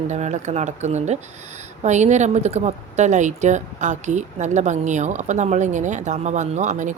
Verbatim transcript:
ചെണ്ടമേളമൊക്കെ നടക്കുന്നുണ്ട്. വൈകുന്നേരം ആകുമ്പോൾ ഇതൊക്കെ മൊത്തം ലൈറ്റ് ആക്കി നല്ല ഭംഗിയാവും. അപ്പോൾ നമ്മളിങ്ങനെ അമ്മ വന്നു, അമ്മനെ